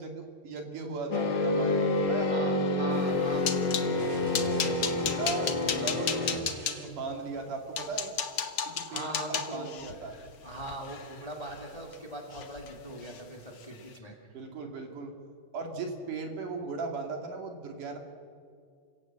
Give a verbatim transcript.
यज्ञ हुआ था बांध लिया था, आपको पता है? हाँ बांध लिया था। हाँ वो टुकड़ा बांधा था, उसके बाद बहुत बड़ा युद्ध हो गया था फिर सबके बीच में। बिल्कुल बिल्कुल। और जिस पेड़ पे वो घोड़ा बांधा था ना, वो दुर्ज्ञान